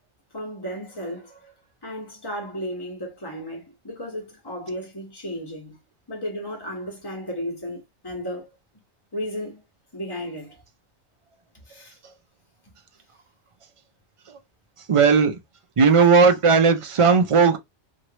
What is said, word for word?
from themselves and start blaming the climate because it's obviously changing, but they do not understand the reason and the reason behind it. Well, you know what, Alex? Some folk